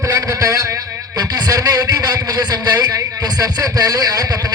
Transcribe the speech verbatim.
plan बताया, क्योंकि sir ने एक ही बात मुझे समझाई कि सबसे पहले आप अपने